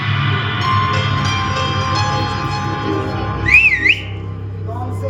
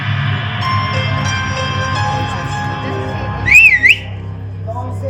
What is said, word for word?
Long